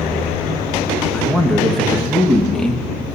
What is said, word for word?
I wondered if it would woo me